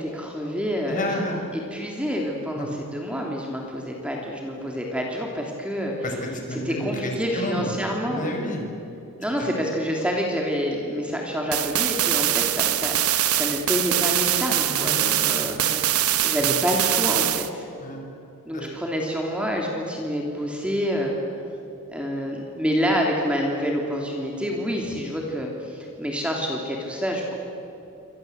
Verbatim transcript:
J'étais crevée, heu, épuisée, heu, pendant ces deux mois, mais je m'imposais pas de je me posais pas de jours parce que, heu, Parce que tu c'était t'étais mis compliqué pression, financièrement. mais oui. Non, non, c'est parce que je savais que j'avais mes sa charges à payer et qu'en fait ça ça ça ne payait pas mes charges quoi, donc heu, j'avais pas le choix en fait. Donc je prenais sur moi et je continuais de bosser, heu heu, mais là, avec ma nouvelle opportunité, oui, si je vois que mes charges, c'est OK tout ça, je